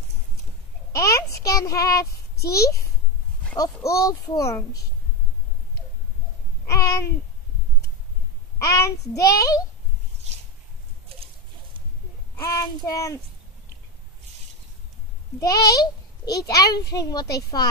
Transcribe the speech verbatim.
Ants can have teeth of all forms, and and they and um, they eat everything what they find.